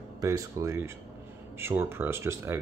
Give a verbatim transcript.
basically short press, just egg